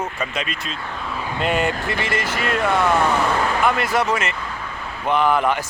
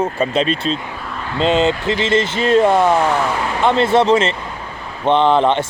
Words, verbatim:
comme d'habitude, mais privilégié à, à mes abonnés. Voilà.